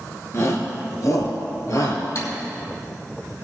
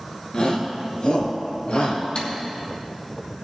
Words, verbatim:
(no speech)